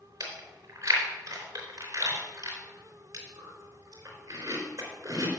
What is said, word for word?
(no speech)